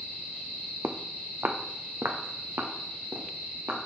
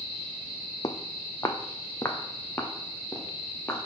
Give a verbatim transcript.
(no speech)